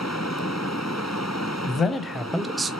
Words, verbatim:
When it happened,